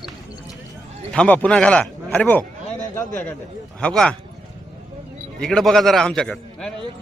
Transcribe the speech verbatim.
थांबा पुन्हा घाला. अरे भाऊ हो का इकडं बघा जरा आमच्याकडं.